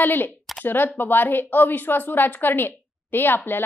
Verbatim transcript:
आलेले शरद पवार हे अविश्वासू राजकारणी आहेत, ते आपल्याला